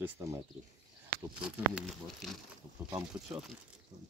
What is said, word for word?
триста метрів. Тобто це ми бачимо, тобто там початок, там